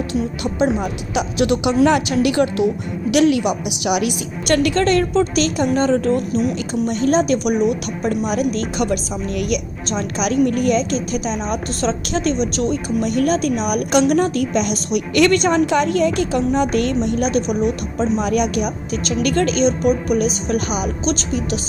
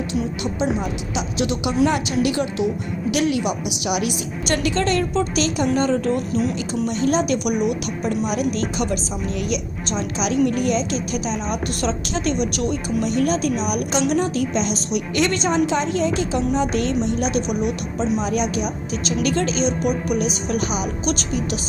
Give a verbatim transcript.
ਨੂੰ ਥੱਪੜ ਮਾਰ ਦਿੱਤਾ ਜਦੋਂ ਕੰਗਨਾ ਚੰਡੀਗੜ੍ਹ ਤੋਂ ਦਿੱਲੀ ਵਾਪਸ ਜਾ ਰਹੀ ਸੀ। ਚੰਡੀਗੜ੍ਹ 에ਅਰਪੋਰਟ ਤੇ ਕੰਗਨਾ ਰਣੌਤ ਨੂੰ ਇੱਕ ਮਹਿਲਾ ਦੇ ਵੱਲੋਂ ਥੱਪੜ ਮਾਰਨ ਦੀ ਖਬਰ ਸਾਹਮਣੇ ਆਈ ਹੈ। ਜਾਣਕਾਰੀ ਮਿਲੀ ਹੈ ਕਿ ਇੱਥੇ ਤੈਨਾਤ ਸੁਰੱਖਿਆ ਦੇ ਵਜੋਂ ਇੱਕ ਮਹਿਲਾ ਦੇ ਨਾਲ ਕੰਗਨਾ ਦੀ ਬਹਿਸ ਹੋਈ। ਇਹ ਵੀ ਜਾਣਕਾਰੀ ਹੈ ਕਿ ਕੰਗਨਾ ਦੇ ਮਹਿਲਾ ਦੇ ਵੱਲੋਂ ਥੱਪੜ ਮਾਰਿਆ ਗਿਆ ਤੇ ਚੰਡੀਗੜ੍ਹ 에ਅਰਪੋਰਟ ਪੁਲਿਸ ਫਿਲਹਾਲ ਕੁਝ ਵੀ ਦੱਸ